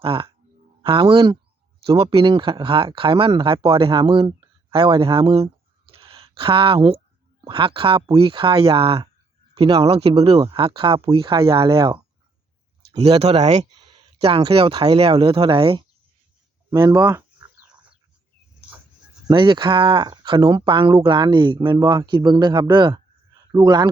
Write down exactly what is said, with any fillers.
อ่าห้าหมื่นสมมติว่าปีหนึ่งขายขายมันขายปอได้ห้าหมื่นขายอ้อยได้ห้าหมื่นค่าหุกหักค่าปุ๋ยค่ายาพี่น้องลองคิดเบิ่งดูหักค่าปุ๋ยค่ายาแล้วเหลือเท่าไหร่จ้างเขาเจ้าไถแล้วเหลือเท่าไหร่แม่นบ่ไหนจะค่าขนมปังลูกหลานอีกแม่นบ่คิดเบิ่งเด้อครับเด้อลูกหลาน